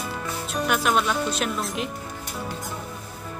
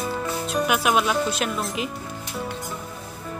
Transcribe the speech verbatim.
छोटा सा वाला कुशन लूँगी।